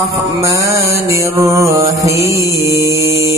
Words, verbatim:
الرحمن الرحيم